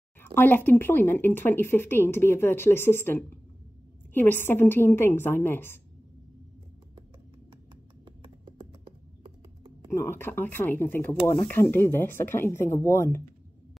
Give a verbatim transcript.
I left employment in twenty fifteen to be a virtual assistant. Here are seventeen things I miss. No, I can't, I can't even think of one. I can't do this. I can't even think of one.